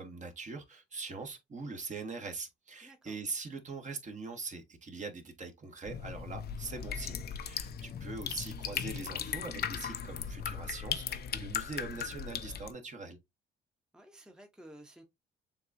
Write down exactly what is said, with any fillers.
comme nature, science ou le C N R S. D'accord. Et si le ton reste nuancé et qu'il y a des détails concrets, alors là, c'est bon signe. Tu peux aussi croiser les infos avec des sites comme Futura Science ou le Muséum national d'histoire naturelle. Oui, c'est vrai que c'est